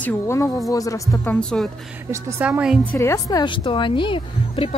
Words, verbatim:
пенсионного возраста танцуют. И что самое интересное, что они при